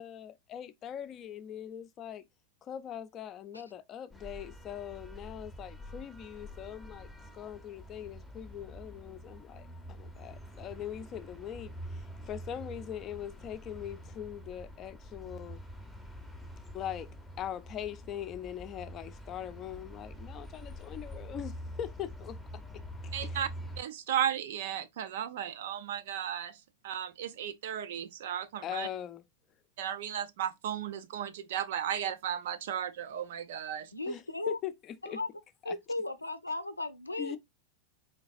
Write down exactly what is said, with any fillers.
uh, eight thirty, and then it's like Clubhouse got another update, so now it's like preview. So I'm like scrolling through the thing, and it's previewing other ones. I'm like, oh my god. So then we sent the link. For some reason, it was taking me to the actual like our page thing, and then it had like start a room. I'm like, no, I'm trying to join the room. Like, Ain't not even started yet because I was like, oh my gosh, um, it's eight thirty, so I'll come right. Oh. And I realized my phone is going to die. I'm like, I gotta find my charger. Oh my gosh. You did? I was like, wait.